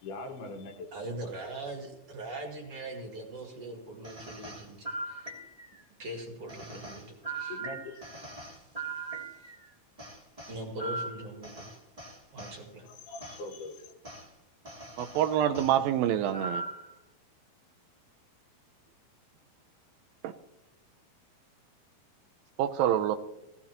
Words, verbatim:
யார் மேல என்ன கேஸ்? அது இந்த ராஜ் ராஜ் மேல இன்னைக்கு கிளப் ஹவுஸ்ல ஒரு பொண்ணு சொல்லிக்கிட்டு இருந்துச்சு, கேஸ் போட்டிருக்கேன். நான் பரவ சொல்றேன் வாட்ஸ்அப்ல போட்டோலாம் எடுத்து மார்க்கிங் பண்ணிருக்காங்க. போக்சோல உள்ள